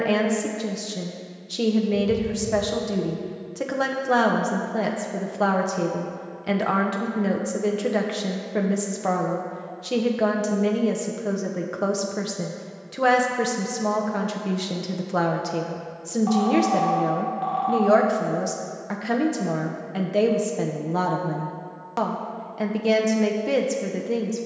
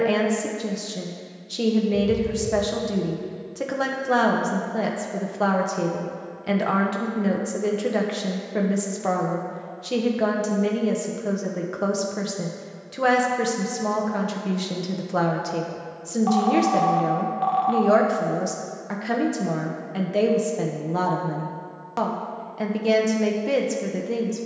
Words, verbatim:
Ann's suggestion she had made it her special duty to collect flowers and plants for the flower table, and, armed with notes of introduction from Missus Barlow, she had gone to many a supposedly close person to ask for some small contribution to the flower table. "Some Juniors that I know, New York fellows, are coming to morrow, and they will spend a lot of money," and began to make bids for the things.